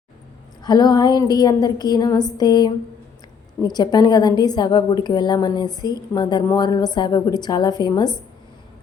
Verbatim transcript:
Hello hi అండి, అందరికీ నమస్తే. మీకు చెప్పాను కదండి సాయిబాబా గుడికి వెళ్ళామనేసి. మా ధర్మవరంలో సాయిబాబా గుడి చాలా ఫేమస్.